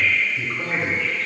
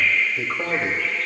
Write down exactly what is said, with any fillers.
equality